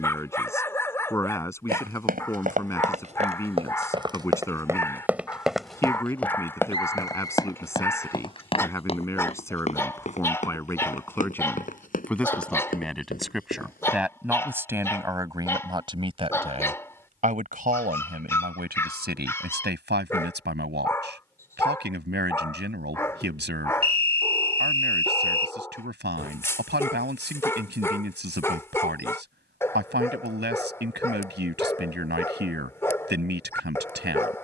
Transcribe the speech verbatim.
marriages, whereas we should have a form for matters of convenience, of which there are many. He agreed with me that there was no absolute necessity for having the marriage ceremony performed by a regular clergyman, for this was not commanded in Scripture. That, notwithstanding our agreement not to meet that day, I would call on him in my way to the city and stay five minutes by my watch. Talking of marriage in general, he observed, "Our marriage service is too refined. Upon balancing the inconveniences of both parties, I find it will less incommode you to spend your night here than me to come to town."